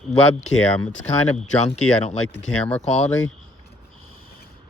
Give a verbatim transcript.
webcam. It's kind of junky. I don't like the camera quality.